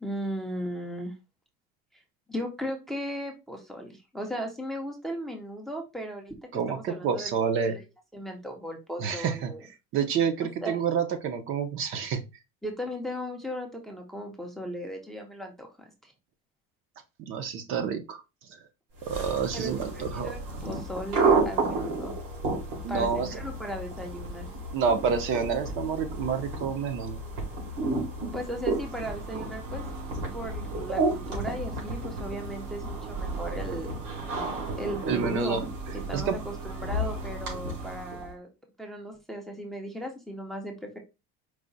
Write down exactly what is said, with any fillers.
Mm, yo creo que pozole. O sea, sí me gusta el menudo, pero ahorita que ¿Cómo estamos que hablando de pozole? pozole, ya se me antojó el pozole. De hecho, yo creo que tengo rato que no como pozole. Yo también tengo mucho rato que no como pozole, de hecho ya me lo antojaste. No, sí está rico. Ah, sí se ¿Eres me mucho antojó. de pozole al menudo? ¿Para No, cenar o para desayunar? no, para desayunar está más rico, más rico menudo. Pues o sea, sí, para desayunar, pues por la cultura y así, pues obviamente es mucho mejor el, el El menudo, menudo. si Es estamos que, acostumbrados, pero para, pero no sé, o sea, si me dijeras así nomás de preferencia